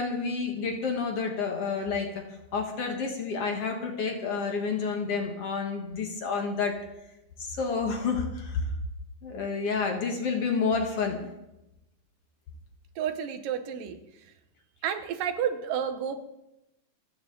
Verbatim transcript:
we get to know that uh, uh, like after this we I have to take uh, revenge on them, on this, on that. So uh, yeah, this will be more fun. Totally, totally. And if I could uh, go